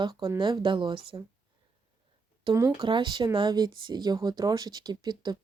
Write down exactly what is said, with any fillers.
легко не вдалося. Тому краще навіть його трошечки підтопити.